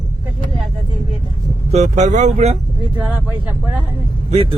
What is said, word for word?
તો ફરવા ઉપડ્યા વિધવાના પૈસા પડ્યા ને વિધવા